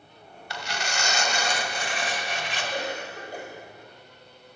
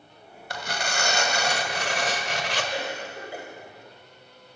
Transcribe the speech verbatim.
(no speech)